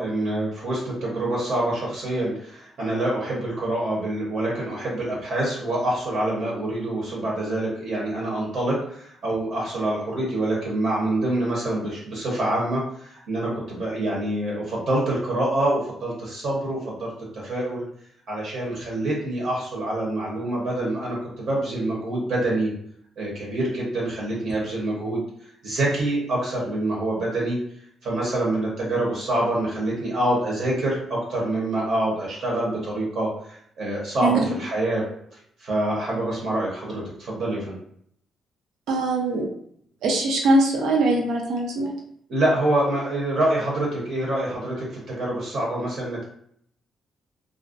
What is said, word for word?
إن في وسط التجربة الصعبة شخصيًا، أنا لا أحب القراءة بال ولكن أحب الأبحاث وأحصل على ما أريده، ثم بعد ذلك يعني أنا أنطلق أو أحصل على حريتي، ولكن مع من ضمن مثلًا بش بصفة عامة إن أنا كنت ب يعني فضّلت القراءة وفضّلت الصبر وفضّلت التفاؤل، علشان خلّتني أحصل على المعلومة بدل ما أنا كنت بابذل مجهود بدني آآ كبير جدًا، خلّتني أبذل مجهود ذكي أكثر من ما هو بدني. فمثلًا من التجارب الصعبة إن خلّتني أقعد أذاكر أكتر مما أقعد أشتغل بطريقة آآ صعبة في الحياة، فحابب أسمع رأي حضرتك، اتفضلي يا فندم. آمم، إيش إيش كان السؤال؟ عيديه مرة ثانية لو سمحت. لأ هو ما آآ رأي حضرتك إيه، رأي حضرتك في التجارب الصعبة مثلًا إنِّك